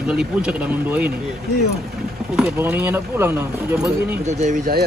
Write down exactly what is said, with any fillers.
Galipun cek dengan dua ini. Iya. Oke, pengennya nak pulang nah. Sejauh begini. Jaya Wijaya.